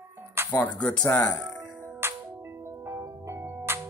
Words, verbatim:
Funk a good time.